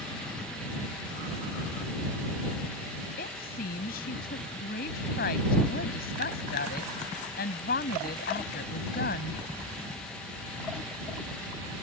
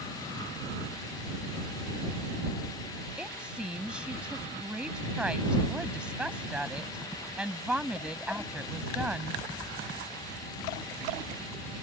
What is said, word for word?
It seems she took great fright, would disgust at it, and vomited after it was done.